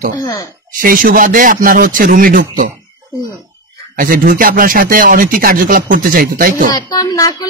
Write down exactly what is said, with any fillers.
সেই সুবাদে আপনার হচ্ছে রুমে ঢুকতো। আচ্ছা, ঢুকে আপনার সাথে অনৈতিক কার্যকলাপ করতে চাইতো, তাই তো?